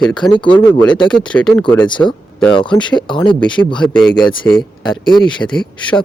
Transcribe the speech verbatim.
ছেড়খানি করবে বলে তাকে থ্রেটেন করেছো, তখন সে অনেক বেশি ভয় পেয়ে গেছে আর এরই সাথে সব